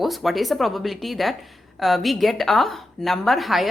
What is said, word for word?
What is the probability that uh, we get a number higher